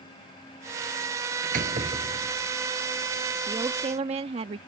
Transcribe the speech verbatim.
The old sailorman had returned.